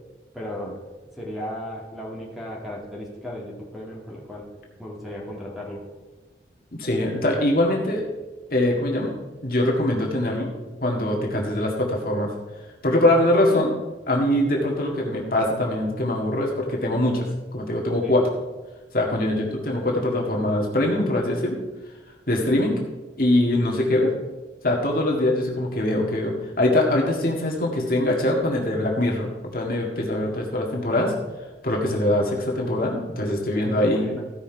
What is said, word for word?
pero sería la única característica de YouTube Premium por la cual me gustaría contratarlo. Sí, ta- igualmente, eh, ¿cómo se llama? Yo recomiendo tenerlo cuando te canses de las plataformas. Porque por alguna razón, a mí de pronto lo que me pasa también que me aburro es porque tengo muchas. Como te digo, tengo Sí, cuatro. O sea, con YouTube tengo cuatro plataformas premium, por así decirlo, de streaming y no sé qué ver. O sea, todos los días yo sé como que veo, que veo. Ahorita, ahorita estoy, ¿sabes? Como que estoy enganchado con el de Black Mirror. Otra vez me empecé a ver tres nuevas temporadas, por lo que se le da sexta temporada. Entonces estoy viendo está ahí. buena.